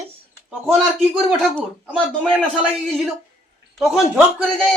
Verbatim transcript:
তখন আর কি করবো ঠাকুর, আমার দমে নেশা লাগিয়ে গেছিল, তখন ঝপ করে যাই